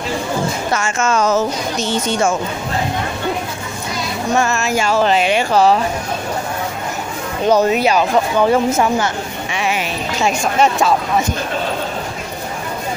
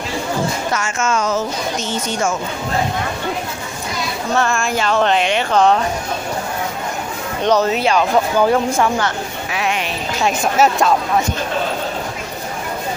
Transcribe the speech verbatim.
大家好 ，D C 度，咁啊又嚟呢個旅遊服務中心啦，唉，第十一集開始。